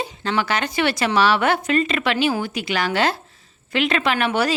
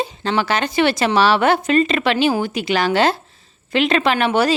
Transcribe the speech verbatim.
நம்ம கரைச்சி வச்ச மாவை ஃபில்ட்ரு பண்ணி ஊற்றிக்கலாங்க. ஃபில்ட்ரு பண்ணும்போது